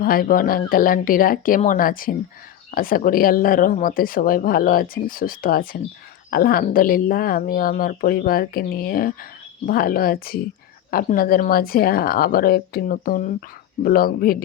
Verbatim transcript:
ভাই বোন আঙ্কেল আন্টিরা কেমন আছেন? আশা করি আল্লাহর রহমতে সবাই ভালো আছেন, সুস্থ আছেন। আলহামদুলিল্লাহ আমিও আমার পরিবারকে নিয়ে ভালো আছি। আপনাদের মাঝে আবারও একটি নতুন ব্লগ ভিডিও